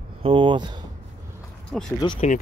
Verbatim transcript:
Вот. Ну, сидушка не